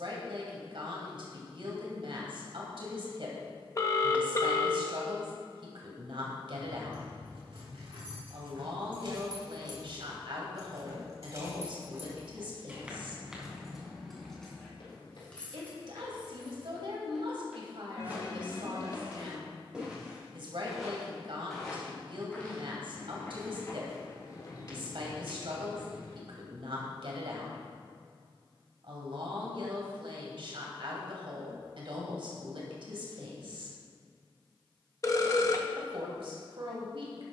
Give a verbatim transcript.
right leg had gone into the yielding mass up to his hip, and despite his struggles, he could not get it out. A long yellow flame shot out of the hole and almost licked his face. It does seem as though there must be fire under this sawdust now. His right leg had gone into the yielding mass up to his hip. Despite his struggles, he could not get it out. A long yellow flame shot out of the hole and almost licked his face.